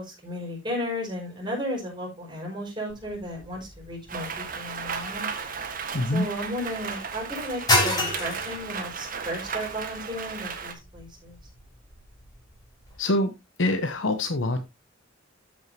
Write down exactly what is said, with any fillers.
hosts community dinners, and another is a local animal shelter that wants to reach more people online. So Mhm. I'm wondering, like, how can I make a good impression when I s- first start volunteering at these places? So it helps a lot